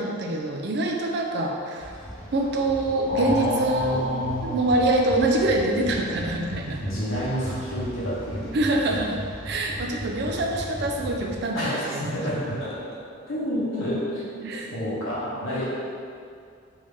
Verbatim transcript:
だったけど、意外となんか本当現実の割合と同じぐらいで出てたのかなみたいな。時代の先を見てたっていう。まあちょっと描写の仕方はすごい極端なんですけど。そうか。